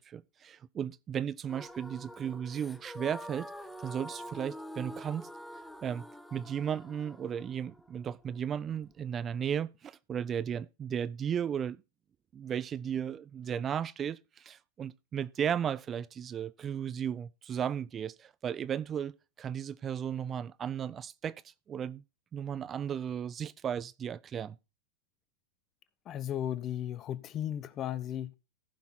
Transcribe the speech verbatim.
führen. Und wenn dir zum Beispiel diese Priorisierung schwerfällt, dann solltest du vielleicht, wenn du kannst, ähm, mit jemandem oder jem doch mit jemandem in deiner Nähe oder der dir der dir oder welche dir sehr nahe steht und mit der mal vielleicht diese Priorisierung zusammengehst, weil eventuell kann diese Person noch mal 'n anderen Aspekt oder noch mal 'ne andere Sichtweise dir erklären. Also, die Routinen quasi